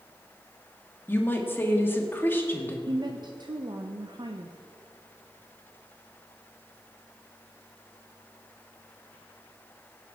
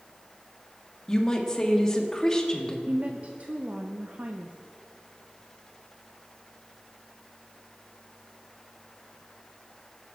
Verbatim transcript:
You might say it isn't Christian to commit to laden Heine.